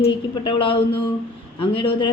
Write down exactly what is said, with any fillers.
ക്ക് പെട്ടവളാവുന്നു. അങ്ങയുടെ ഉദര